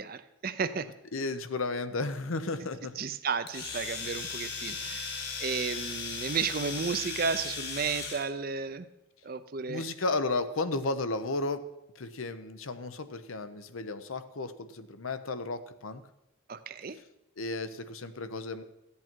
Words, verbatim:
Io sicuramente. Ci sta, ci sta, cambiare un pochettino. Ehm, invece come musica, sei sul metal oppure Musica, allora quando vado al lavoro, perché diciamo non so perché mi sveglia un sacco, ascolto sempre metal, rock, punk Okay. e cerco sempre cose